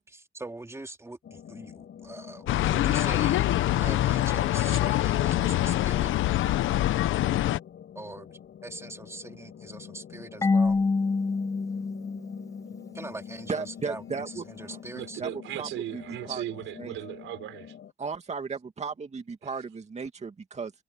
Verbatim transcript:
So would you, would you, uh, would you say or essence of Satan is also spirit as well? Kind of like That angels, that God that thinks his would angel spirit. Look, that look, would I'm gonna tell you. probably I'm be gonna tell part you of what his it. What it. nature. Oh, go ahead. Oh, I'm sorry. That would probably be part of his nature because